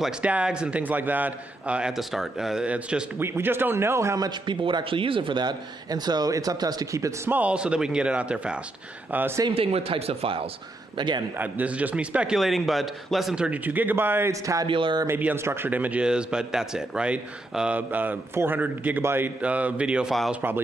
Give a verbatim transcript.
flex D A Gs and things like that uh, at the start. Uh, it's just, we, we just don't know how much people would actually use it for that. And so it's up to us to keep it small so that we can get it out there fast. Uh, same thing with types of files. Again, uh, this is just me speculating, but less than thirty-two gigabytes, tabular, maybe unstructured images, but that's it, right? Uh, uh, four hundred gigabyte uh, video files probably